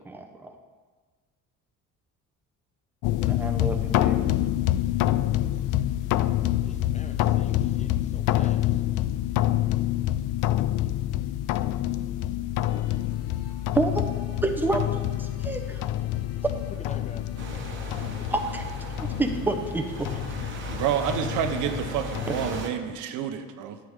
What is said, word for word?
Come on, bro. Open the handle up and oh, it's right. Look at that guy. Bro, I just tried to get the fucking ball and made me shoot it, bro.